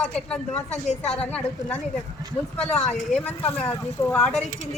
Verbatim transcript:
చెట్లను ధ్వంసం చేశారని అడుగుతున్నాను. మున్సిపల్ ఏమని మీకు ఆర్డర్ ఇచ్చింది?